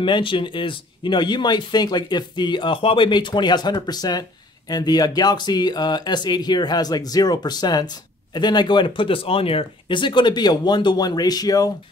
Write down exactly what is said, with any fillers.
mention is, you know, you might think like if the uh, Huawei Mate twenty has one hundred percent and the uh, Galaxy uh, S eight here has like zero percent, and then I go ahead and put this on here, is it going to be a one-to-one ratio?